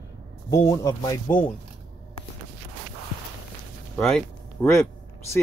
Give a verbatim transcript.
bone of my bone. Right? Rib.